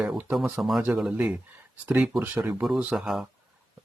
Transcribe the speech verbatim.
ಉತ್ತಮ ಸಮಾಜಗಳಲ್ಲಿ ಸ್ತ್ರೀ ಪುರುಷರಿಬ್ಬರೂ ಸಹ